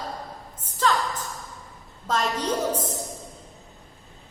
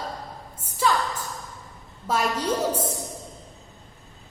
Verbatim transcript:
stopped by the woods.